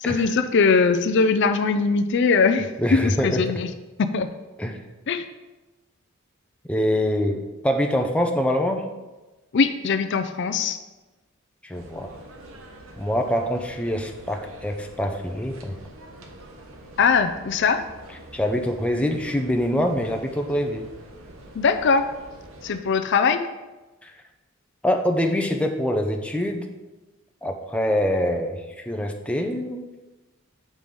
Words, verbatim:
Ça, c'est sûr que si j'avais de l'argent illimité, euh, ce serait génial. Et tu habites en France normalement? Oui, j'habite en France. Je vois. Moi, par contre, je suis expa- expatrié. Donc, Ah, où ça? j'habite au Brésil. Je suis béninois, mais j'habite au Brésil. D'accord. C'est pour le travail? Ah, au début, c'était pour les études. Après, je suis resté.